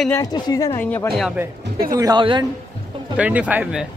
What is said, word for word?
Next season आएंगे अपन यहाँ पे टू थाउजेंड ट्वेंटी फाइव में।